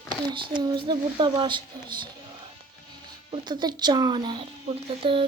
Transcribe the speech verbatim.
Arkadaşlarımızda burada başka bir şey var. Burada da Caner. Burada da